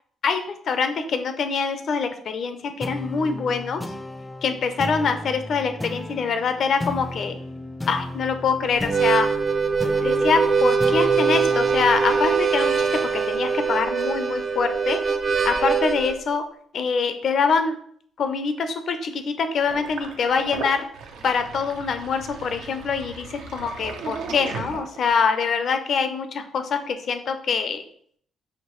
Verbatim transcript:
Hay restaurantes que no tenían esto de la experiencia, que eran muy buenos, que empezaron a hacer esto de la experiencia y de verdad era como que, ay, no lo puedo creer, o sea, decía, ¿por qué hacen esto? O sea, aparte de que era un chiste porque tenías que pagar muy, muy fuerte, aparte de eso, eh, te daban comidita súper chiquitita que obviamente ni te va a llenar para todo un almuerzo, por ejemplo, y dices como que, ¿por qué, no? O sea, de verdad que hay muchas cosas que siento que